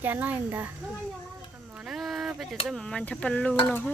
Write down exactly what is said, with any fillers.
Chana indah. Mana? Betul tu mama cepat lu noh.